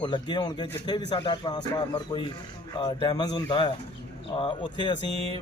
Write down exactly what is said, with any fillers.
ਲੱਗੇ ਹੋਣਗੇ। ਜਿੱਥੇ ਵੀ ਸਾਡਾ ਟਰਾਂਸਫਾਰਮਰ ਕੋਈ ਡੈਮੇਜ ਹੁੰਦਾ ਹੈ ਉੱਥੇ ਅਸੀਂ